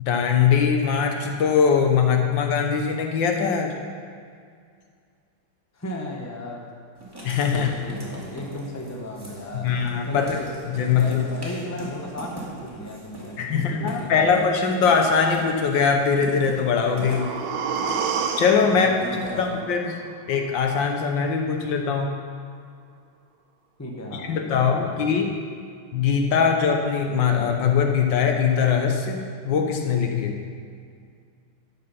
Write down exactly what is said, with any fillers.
दांडी मार्च तो महात्मा गांधी जी ने किया था यार। हाँ यार, एकदम सही जवाब है यार। बता जे- मतलब अरे इतना आसान मत पूछो यार तुम यार। पहला क्वेश्चन तो आसान ही पूछोगे आप, धीरे धीरे तो बढ़ाओगे ही। चलो मैं पूछ लेता हूँ फिर, एक आसान सा मैं भी पूछ लेता हूँ। ठीक है, हाँ। ये बताओ कि गीता जो अपनी मा- भगवत गीता है, गीता रहस्य, वो किसने लिखी है?